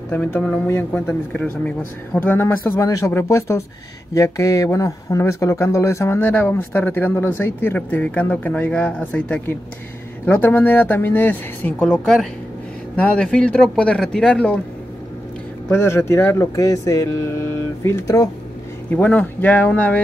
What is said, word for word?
También tómenlo muy en cuenta, mis queridos amigos. Ahorita nada más estos van a ir sobrepuestos, ya que, bueno, una vez colocándolo de esa manera, vamos a estar retirando el aceite y rectificando que no haya aceite aquí. La otra manera también es sin colocar nada de filtro, puedes retirarlo. Puedes retirar lo que es el filtro. Y bueno, ya una vez